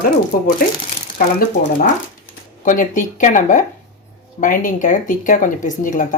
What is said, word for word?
உப்பு போட்டு கலந்து போடலாம். கொஞ்சம் திக்காக நம்ம பைண்டிங்காக திக்காக கொஞ்சம் பிசைஞ்சிக்கலாம்.